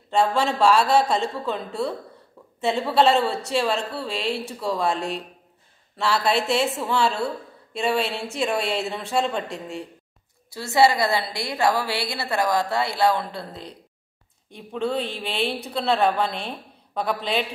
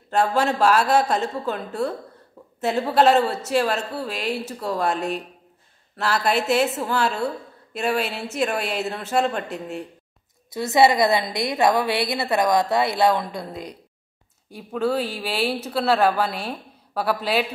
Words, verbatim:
రవ్వను బాగా కలుపుకుంటూ తెలుపు కలర్ వచ్చే వరకు వేయించుకోవాలి. నాకైతే సుమారు ఇరవై నుంచి ఇరవై ఐదు నిమిషాలు పట్టింది. చూశారు కదండి, రవ్వ వేగిన తర్వాత ఇలా ఉంటుంది. ఇప్పుడు ఈ వేయించుకున్న రవ్వని ఒక ప్లేట్